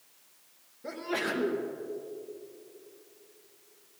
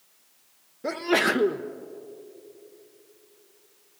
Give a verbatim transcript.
(no speech)